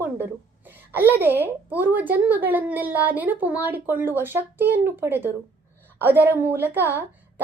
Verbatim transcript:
ಒಪ್ಪಿಕೊಂಡರು. ಅಲ್ಲದೆ ಪೂರ್ವ ಜನ್ಮಗಳನ್ನೆಲ್ಲ ನೆನಪು ಮಾಡಿಕೊಳ್ಳುವ ಶಕ್ತಿಯನ್ನು ಪಡೆದರು. ಅದರ ಮೂಲಕ